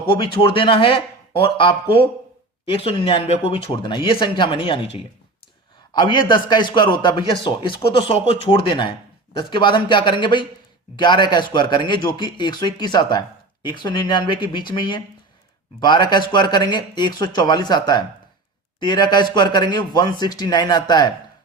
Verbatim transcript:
को भी छोड़ देना है और आपको एक सौ निन्यानवे को भी छोड़ देना है। ये संख्या में नहीं आनी चाहिए। अब ये दस का स्क्वायर होता है भैया सौ, इसको तो सौ को छोड़ देना है। दस के बाद हम क्या करेंगे भाई, ग्यारह का स्क्वायर करेंगे जो कि एक सौ इक्कीस आता है, एक सौ निन्यानवे के बीच में ही है। बारह का स्क्वायर करेंगे एक सौ चौवालीस आता है। तेरह का स्क्वायर करेंगे एक सौ उनहत्तर आता है।